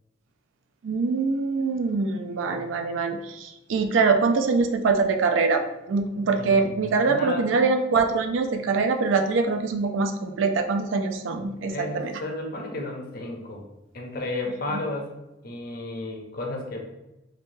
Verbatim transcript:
Mm, vale, vale, vale. Y claro, ¿cuántos años te faltan de carrera? Mm, Porque mi carrera por lo general eran cuatro años de carrera, pero la tuya creo que es un poco más completa. ¿Cuántos años son Eh, exactamente? se supone que son cinco, entre paros y cosas que